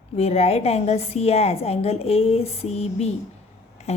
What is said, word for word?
We write angle C as angle A C B.